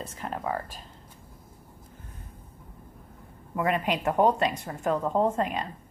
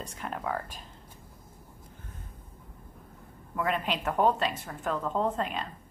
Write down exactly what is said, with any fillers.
this kind of art. We're going to paint the whole thing, so we're going to fill the whole thing in.